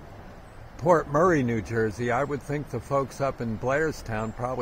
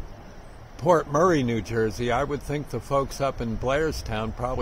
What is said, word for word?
Port Murray, New Jersey, I would think the folks up in Blairstown probably